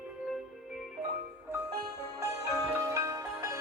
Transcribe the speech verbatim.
(no speech)